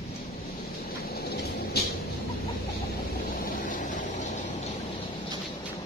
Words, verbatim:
(no speech)